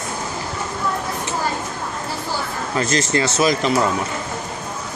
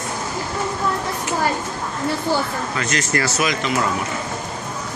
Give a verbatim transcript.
А здесь не асфальт, а мрамор.